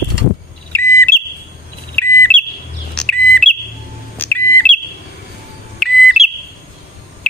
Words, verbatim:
(no speech)